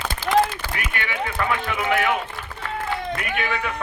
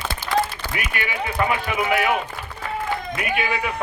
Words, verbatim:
మీకు ఏదైతే సమస్యలు ఉన్నాయో మీకేవైతే